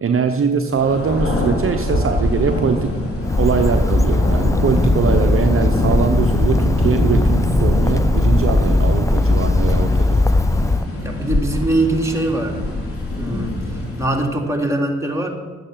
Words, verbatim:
enerjiyi de sağladığımız sürece işte sadece geriye politik olaylar kalıyor. Yani politik olaylar ve enerji sağlandığı sürece Türkiye üretimsiz olmaya birinci adayın Avrupa civarında ortada. Ya bir de bizimle ilgili şey var. Nadir toprak elementleri var.